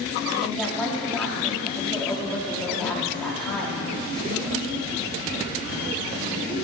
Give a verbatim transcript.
And yet one cannot think that they can overlook the very atoms of that time.